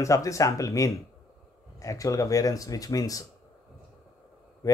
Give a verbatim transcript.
of the sample mean, actual variance, which means